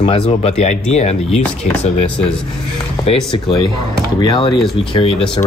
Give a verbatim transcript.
Might as well, but the idea and the use case of this is basically, the reality is we carry this around